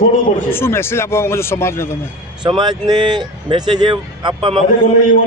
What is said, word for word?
શું મેસેજ આપવા માંગો છો સમાજને? તમે સમાજને મેસેજ એ આપવા માંગુ છું